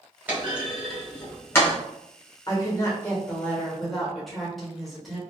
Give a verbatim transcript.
I could not get the letter without attracting his attention.